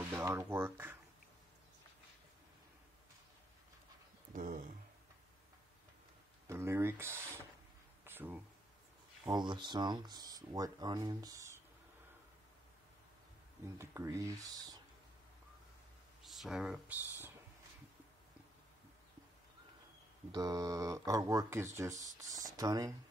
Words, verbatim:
the artwork, the the lyrics to all the songs, White Onions, In Degrees, Syrups. The artwork is just stunning.